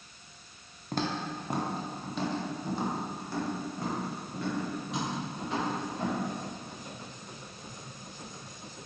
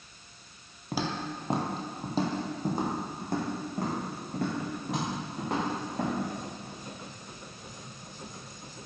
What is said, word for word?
(no speech)